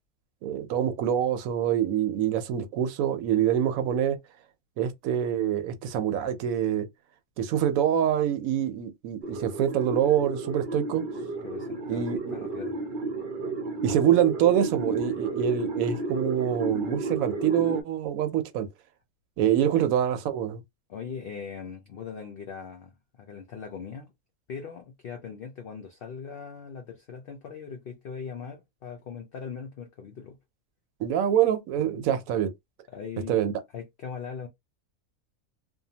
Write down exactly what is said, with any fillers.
eh, todo musculoso y, y le hace un discurso y el idealismo japonés, este, este samurái que, que sufre todo y, y- y- y se enfrenta al dolor, es súper estoico y, y se burlan todo de eso, po, y, y- y él es como muy cervantino One Punch Man. Eh, y yo encuentro toda la razón, po. Oye, eh, puta, tengo que ir a, a calentar la comida, pero queda pendiente cuando salga la tercera temporada. Yo creo que ahí te voy a llamar para comentar al menos el primer capítulo. Ya, bueno, eh, ya está bien, está Ahí, bien. ahí quedamos al habla.